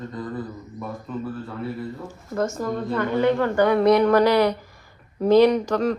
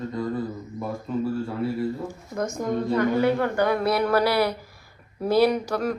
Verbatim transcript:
બસનું બધું જાણી લેજો બસનું બધું જાણી લઈ પણ તમે મેન મને મેન તમે